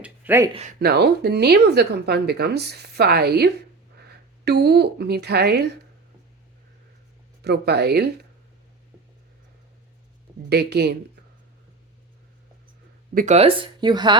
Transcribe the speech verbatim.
right? Now, the name of the compound becomes five two methyl propyl decane, because you have